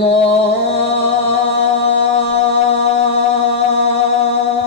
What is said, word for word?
Allah